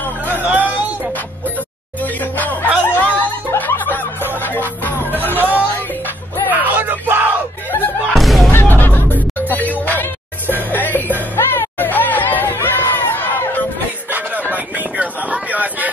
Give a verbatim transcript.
Hello? What the f do you want? Hello? Hello? On the phone! It's my phone! What do you want? Hey! Hey! Hey! Please give it up like Mean Girls. I hope y'all